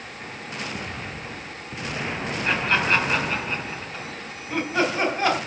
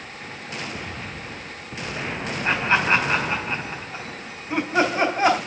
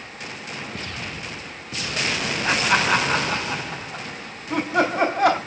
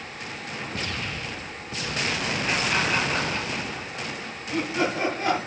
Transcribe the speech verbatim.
(no speech)